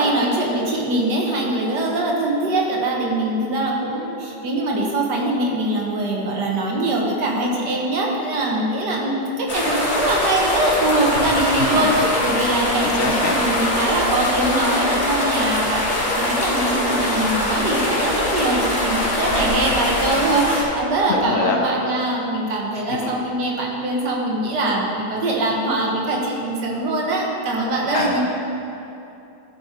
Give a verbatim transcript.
Nghe nói chuyện với chị mình ấy, hai người rất là rất là thân thiết ở gia đình mình thực ra là cũng nếu như mà để so sánh thì mẹ mình là người, gọi là, nói nhiều với cả hai chị em nhất, nên là mình nghĩ là, ừm, cách này nó cũng rất là hay, rất là phù hợp với gia đình mình luôn. Bởi vì là cái chị em mình khá là có tiếng nói ở trong nhà, đúng là mình mình nói thì sẽ rất nhiều, mình sẽ phải nghe vài câu thôi. À, rất là cảm ơn bạn nha, mình cảm thấy là sau khi nghe bạn khuyên xong mình nghĩ là mình có thể làm hòa với cả chị mình sớm luôn á. Cảm ơn bạn rất là nhiều.